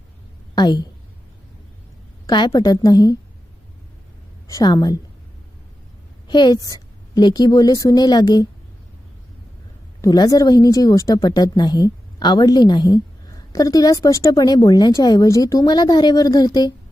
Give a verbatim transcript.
आई: काय पटत नाही? श्यामल: हेच, लेकी बोले सुने लागे. तुला जर वहिनीची गोष्ट पटत नाही, आवडली नाही, तर तिला स्पष्टपणे बोलण्याच्या ऐवजी तू मला धारेवर धरते.